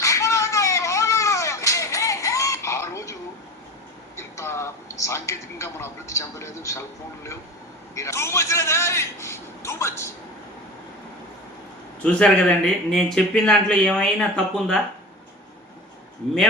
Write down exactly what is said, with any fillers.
ఆ రోజు ఇంత సాంకేతికంగా మనం అభివృద్ధి చెందలేదు, సెల్ ఫోన్లు లేవు. చూశారు కదండి, నేను చెప్పిన దాంట్లో ఏమైనా తప్పుందా? మేము